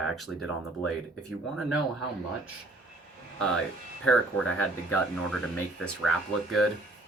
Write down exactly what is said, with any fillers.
I actually did on the blade. If you want to know how much uh, paracord I had to gut in order to make this wrap look good,